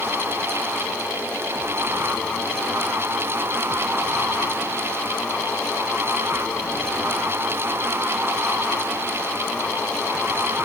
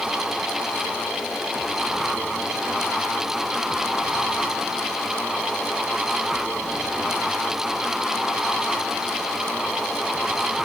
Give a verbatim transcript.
(no speech)